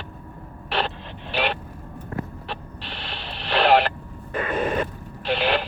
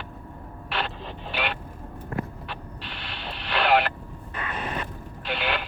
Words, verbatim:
ทีนี้